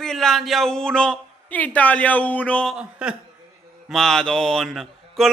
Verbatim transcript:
Finlandia uno, Italia uno. Madonna.